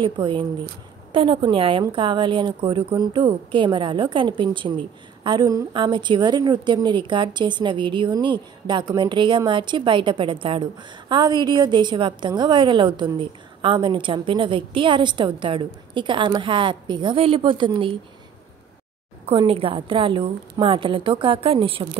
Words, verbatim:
వెళ్ళిపోయింది. తనకు న్యాయం కావాలి అని కోరుకుంటూ కెమెరాలో కనిపించింది. అరుణ్ ఆమె చివరి నృత్యంని రికార్డ్ చేసిన వీడియోని డాక్యుమెంటరీగా మార్చి బయట పెడతాడు. ఆ వీడియో దేశవ్యాప్తంగా వైరల్ అవుతుంది. ఆమెను చంపిన వ్యక్తి అరెస్ట్ అవుతాడు. ఇక ఆమె హ్యాపీగా వెళ్ళిపోతుంది. కొన్ని గాత్రాలు మాటలతో కాక నిశ్శబ్ద